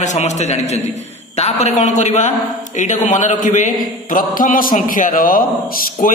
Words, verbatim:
समस्ते जानिचंती तापरे कौन करिबा एटा को मन रखिबे प्रथम संख्यार स्क्वायर